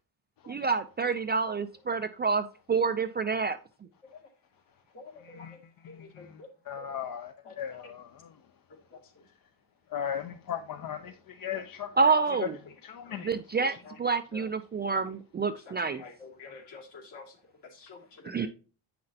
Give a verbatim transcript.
You got thirty dollars spread across four different apps. Alright, let me park behind this big ass truck. Oh, the Jets black uniform looks nice.